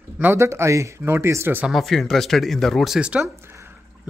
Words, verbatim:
Now that I noticed some of you interested in the root system,